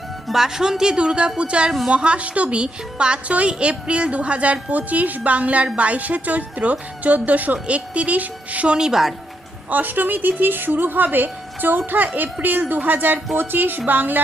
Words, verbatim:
বাসন্তী দুর্গাপূজার মহাষ্টমী পাঁচই এপ্রিল দু হাজার পঁচিশ, বাংলার বাইশে চৈত্র চোদ্দোশো একত্রিশ শনিবার। অষ্টমী তিথি শুরু হবে চৌঠা এপ্রিল দু হাজার পঁচিশ, বাংলা